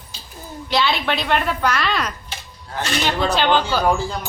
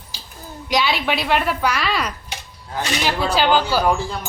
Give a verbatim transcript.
ಯಾರಿಗೆ ಬಡಿಬಾರ್ದಪ್ಪ ಸುಮ್ಮನೆ ಕುಚ್ಚಬೇಕು.